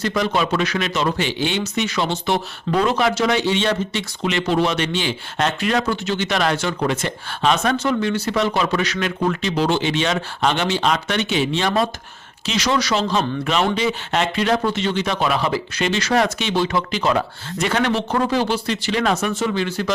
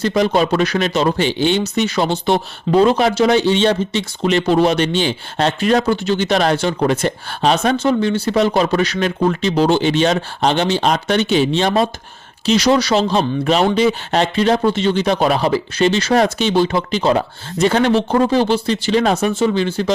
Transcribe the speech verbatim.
Municipal কর্পোরেশনের তরফে AMC সমস্ত বড় কার্যালয় এরিয়া ভিত্তিক স্কুলে পড়ুয়াদের নিয়ে এক ক্রীড়া প্রতিযোগিতার আয়োজন করেছে। আসানসোল মিউনিসিপ্যাল কর্পোরেশনের কুলটি বড় এরিয়ার আগামী আট তারিখে নিয়ামত কিশোর সংঘম গ্রাউন্ডে এক ক্রীড়া প্রতিযোগিতা করা হবে। সে বিষয়ে আজকে এই বৈঠকটি করা, যেখানে মুখ্যরূপে উপস্থিত ছিলেন আসানসোল মিউনিসিপ্যাল